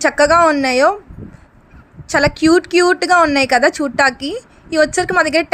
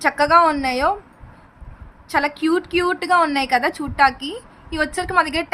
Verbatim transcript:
చక్కగా ఉన్నాయో, చాలా క్యూట్ క్యూట్గా ఉన్నాయి కదా చూడటానికి. ఇవి వచ్చరికి మా దగ్గర